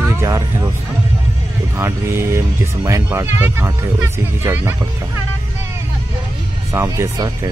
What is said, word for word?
जा रहे हैं दोस्तों, तो घाट भी जिस मेन पार्ट का घाट है उसी ही चढ़ना पड़ता है। सांप जैसा